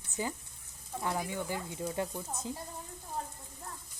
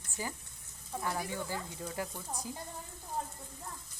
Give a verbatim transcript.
আর আমি ওদের ভিডিওটা করছি।